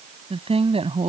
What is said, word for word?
The thing that holds